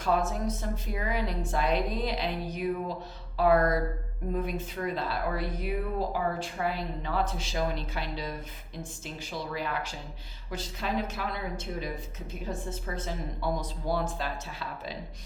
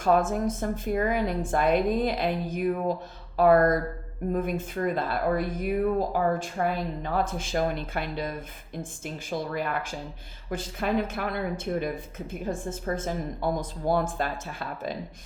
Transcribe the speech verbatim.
causing some fear and anxiety, and you are moving through that, or you are trying not to show any kind of instinctual reaction, which is kind of counterintuitive because this person almost wants that to happen.